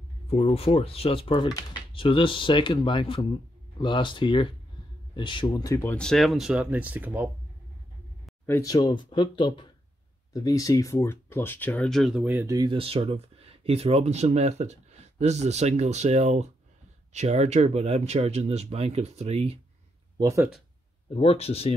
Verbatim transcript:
four oh four. So that's perfect. So this second bank from last here is showing two point seven, so that needs to come up. Right, so I've hooked up the V C four plus charger the way I do this sort of Heath Robinson method. This is a single cell charger, but I'm charging this bank of three with it. It works the same